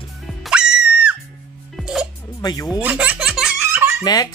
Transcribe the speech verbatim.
Ba yun? Next.